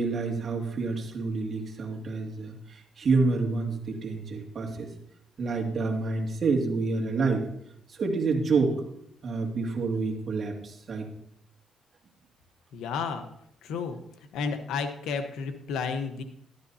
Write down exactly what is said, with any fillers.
Realize how fear slowly leaks out as uh, humor once the danger passes. Like the mind says, we are alive. So it is a joke uh, before we collapse. I, Yeah, true. And I kept replying the